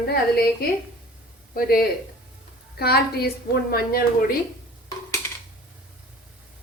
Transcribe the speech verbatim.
അതിലേക്ക് ഒരു കാൽ ടീസ്പൂൺ മഞ്ഞൾപ്പൊടി,